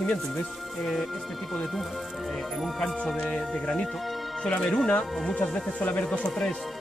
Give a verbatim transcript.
¿Ves eh, este tipo de tumba eh, en un cancho de, de granito? Suele haber una, o muchas veces suele haber dos o tres